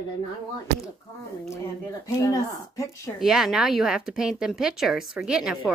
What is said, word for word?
And I want you to call me when you get it paint us pictures. Yeah, now you have to paint them pictures for getting it for